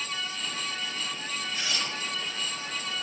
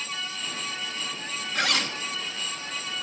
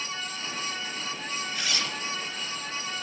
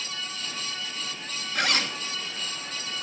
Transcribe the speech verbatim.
(no speech)